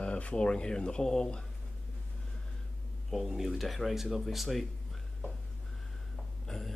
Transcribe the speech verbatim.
Uh, flooring here in the hall, all newly decorated obviously.